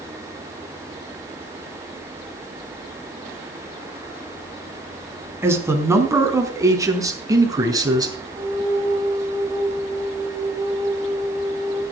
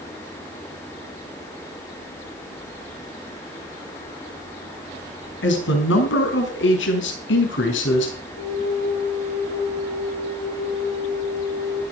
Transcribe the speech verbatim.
As the number of agents increases,